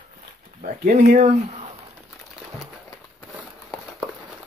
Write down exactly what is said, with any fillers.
Back in here.